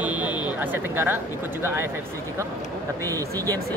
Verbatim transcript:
Asia Tenggara ikut juga A F F C Kickoff, tapi SEA Games